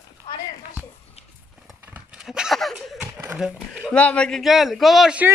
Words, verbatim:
아래는 다시. لا ما قال قول شيء